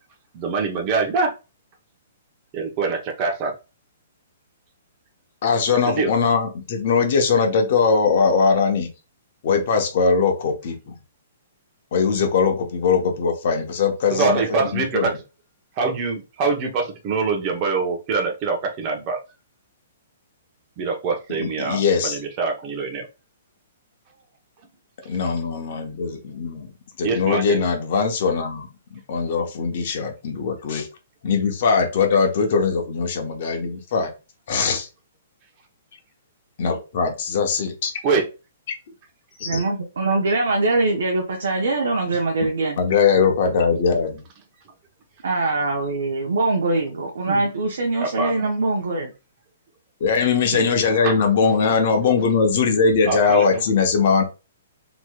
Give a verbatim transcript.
Zamani magari da yalikuwa yanachakaa sana. Ah, so wana, wana teknolojia so wanatakiwa wa, wa rani waipass kwa local people. Waiuze kwa local people, local people wafanye. Kwa sababu kazi so waipass vipi wakati? How do you how do you pass technology ambayo kila kila wakati ina advance bila kuwa sehemu ya yes. kufanya biashara kwenye hilo eneo? No, no, no. Technology yes, na advance wana wanza wafundisha watu watu wetu. Ni vifaa tu, hata watu wetu wanaweza kunyosha magari, ni vifaa. No parts, that's it. Wait. Unaongelea magari yaliyopata ajali au unaongelea magari gani? Magari yaliyopata ajali. Ah, we bongo hivyo. Una ushanyosha gari na mbongo wewe? Yaani mimi nimeshanyosha gari na bongo, na wabongo ni wazuri zaidi hata hao wa China sema